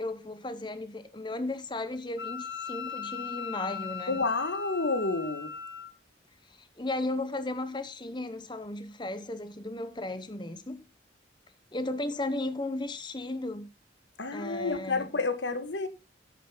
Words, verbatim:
eu vou fazer anive... o meu aniversário é dia vinte e cinco de maio, né? Uau! E aí eu vou fazer uma festinha aí no salão de festas aqui do meu prédio mesmo. E eu tô pensando em ir com um vestido. Ah, é... eu quero, eu quero ver.